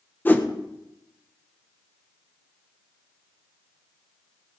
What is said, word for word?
(no speech)